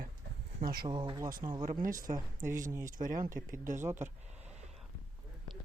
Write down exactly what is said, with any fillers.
нашого власного виробництва. Різні є варіанти під дозатор.